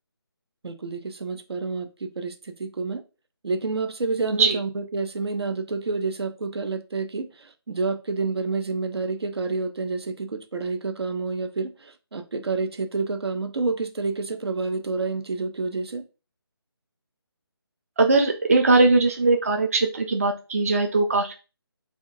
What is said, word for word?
बिल्कुल, देखिए समझ पा रहा हूँ आपकी परिस्थिति को मैं। लेकिन मैं आपसे भी जानना जी। चाहूँगा कि ऐसे में इन आदतों की वज़ह से आपको क्या लगता है कि जो आपके दिन भर में ज़िम्मेदारी के कार्य होते हैं, जैसे कि कुछ पढ़ाई का काम हो या फिर आपके कार्यक्षेत्र का काम हो, तो वो किस तरीके से प्रभावित हो रहा है इन चीज़ों की वज़ह से? अगर इन कार्य की वज़ह से मेरे कार्यक्षेत्र की बात की जाए तो काफ़ी